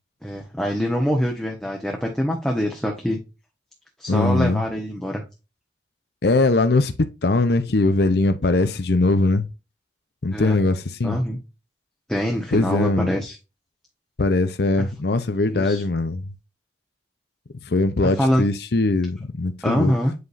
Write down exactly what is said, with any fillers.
É, aí ele não morreu de verdade. Era pra ter matado ele, só que só Aham. levaram ele embora. É lá no hospital, né, que o velhinho aparece de novo, né? Não tem um É. negócio assim? Aham. Tem, no Pois final é, mano. aparece. Parece, é. Nossa, é verdade, Isso. mano. Foi um Mas plot falando. twist muito louco. Aham.